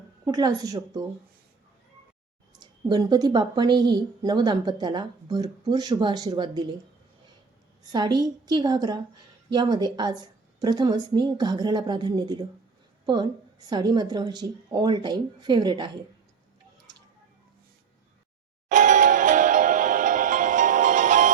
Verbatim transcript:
कुठला असू शकतो? गणपती बाप्पानेही नवदाम्पत्याला भरपूर शुभ आशीर्वाद दिले. साडी की घागरा, यामध्ये आज प्रथमच मी घागऱ्याला प्राधान्य दिलं, पण साडी मात्र माझी ऑल टाईम फेवरेट आहे.